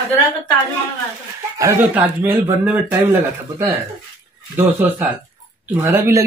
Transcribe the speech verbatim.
अरे तो ताजमहल बनने में टाइम लगा था पता है, दो सौ साल। तुम्हारा भी लगे